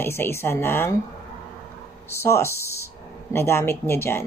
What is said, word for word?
isa-isa ng sauce na gamit niya dyan.